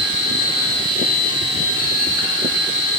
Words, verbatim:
(no speech)